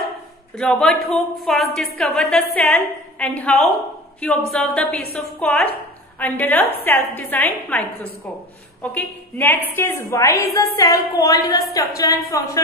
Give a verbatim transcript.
Robert Hooke first discovered the cell and how he observed the piece of quartz under a self-designed microscope. Okay. Next is, why is the cell called the structure and function